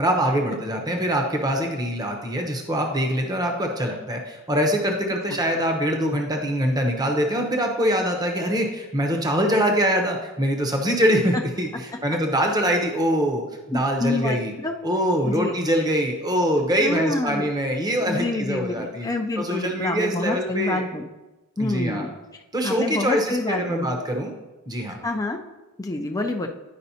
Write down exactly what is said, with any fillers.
और आप आगे बढ़ते जाते हैं, फिर आपके पास एक रील आती है जिसको आप देख लेते हैं और आपको अच्छा लगता है। और ऐसे करते-करते शायद आप डेढ़ दो घंटा, तीन घंटा निकाल देते हैं और फिर आपको याद आता है कि अरे! मैं तो चावल चढ़ा के आया था, मेरी तो सब्ज़ी चढ़ी हुई थी, मैंने तो दाल चढ़ाई थी, ओह! दाल जल गई, मतलब ओह! जी। रोटी जल गई, ओह! गई भैंस पानी हाँ। में, ये वाली जी, चीज़ें जी, हो जी। जाती अ, हैं। तो बिल्कुल, सोशल बिल्कुल, मीडिया आपने इस बहुत लेवल सही पे बात बोली। जी हाँ। हुँ, तो शो आपने की बहुत चॉइसेस सही की बात अगर मैं बोली। बात करूँ जी हाँ। हाँ, हाँ। जी, जी, बोलिए, बोलिए।